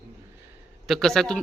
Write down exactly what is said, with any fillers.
तर कसा तुम